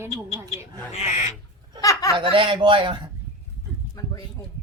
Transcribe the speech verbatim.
เห็นหุ่งค่ะเจ๊นักแสดงไอ้บอยมันบ่เห็นหุ่ง